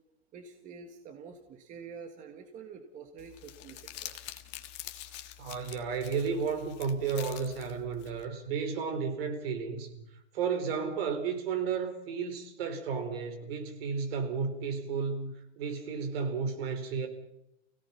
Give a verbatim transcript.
Which feels the most mysterious, and which one would personally choose to visit first? Uh, yeah, I really want to compare all the seven wonders based on different feelings. For example, which wonder feels the strongest, which feels the most peaceful, which feels the most mysterious,